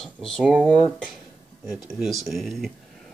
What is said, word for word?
Zorark. It is a